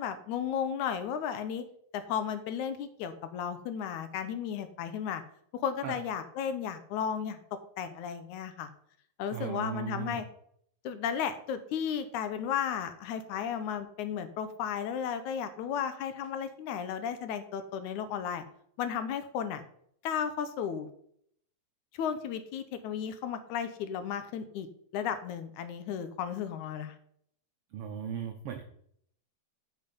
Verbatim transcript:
แบบงงๆหน่อยว่าแบบอันนี้แต่พอมันเป็นเรื่องที่เกี่ยวกับเราขึ้นมาการที่มีไฮไฟขึ้นมาทุกคนก็จะอาอยากเล่นอยากลองอยากตกแต่งอะไรอย่างเงี้ยค่ะเราอ๋รู้สึกว่ามันทำให้อจุดนั้นแหละจุดที่กลายเป็นว่าไฮไฟอะมันเป็นเหมือนโพรไฟล์แล้วเราก็อยากรู้ว่าใครทำอะไรที่ไหนเราได้แสดงตัวตนในโลกออนไลน์มันทำให้คนน่ะก้าวเข้าสู่ช่วงชีวิตที่เทคโนโลยีเข้ามาใกล้ชิดเรามากขึ้นอีกระดับหนึ่งอันนี้คือความรู้สึกของเรานะ อ๋อเหมือน